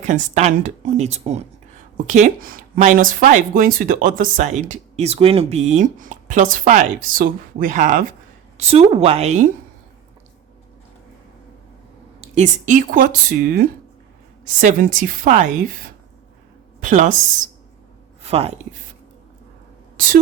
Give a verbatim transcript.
can stand on its own. Okay, minus five going to the other side is going to be plus five. So we have two y is equal to seventy-five plus five.